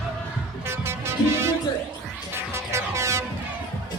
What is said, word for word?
(no speech)